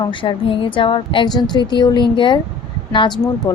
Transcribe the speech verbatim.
সংসার ভেঙে যাওয়ার একজন তৃতীয় লিঙ্গের নাজমুল বলে